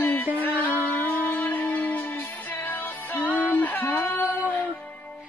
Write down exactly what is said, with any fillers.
down. Somehow